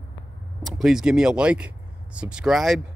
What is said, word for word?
Please give me a like, subscribe,